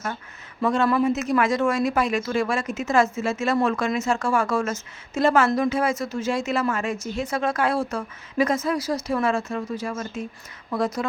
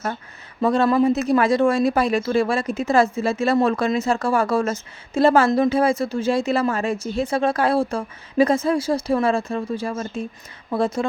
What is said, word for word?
का? मग रमा म्हणते की माझ्या डोळ्यांनी पाहिले तू रेवाला किती त्रास दिला, तिला मोलकरणीसारखं वागवलंस, तिला बांधून ठेवायचं, तुझी आई तिला मारायची, हे सगळं काय होतं? मी कसा विश्वास ठेवणार अथर्व तुझ्यावरती? मग अथर्व